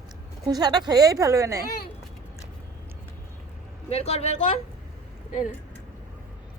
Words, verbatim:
খোসাটা খেয়েই ফেলো এনে বের কর বের কর